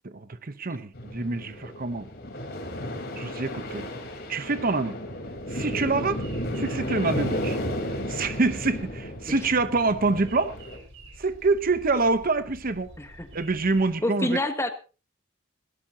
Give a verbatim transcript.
C'est hors de question. Je dis, mais je vais faire comment? Je dis, écoute, tu fais ton année. Si tu la rates, c'est que c'était une année blanche. Si, si, si tu as ton, ton diplôme, c'est que tu étais à la hauteur et puis c'est bon. Et bien, j'ai eu mon diplôme. Au final, avec...